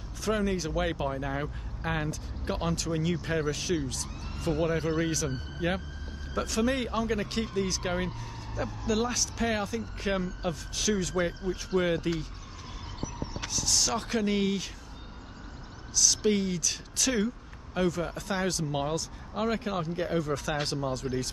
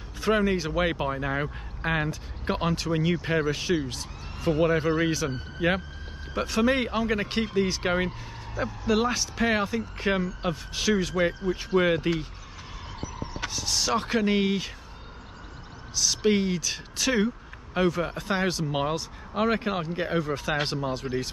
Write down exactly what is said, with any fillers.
thrown these away by now and got onto a new pair of shoes for whatever reason. Yeah, but for me, I'm going to keep these going. The, the last pair, I think, um, of shoes were, which were the Saucony Speed two over a thousand miles. I reckon I can get over a thousand miles with these.